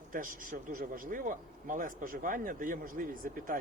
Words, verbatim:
Теж, що дуже важливо, мале споживання дає можливість запітати